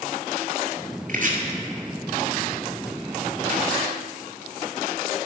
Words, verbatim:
(no speech)